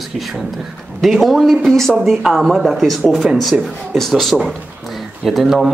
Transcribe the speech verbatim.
Świętych. The only piece of the armor that is offensive is the sword. Jedyną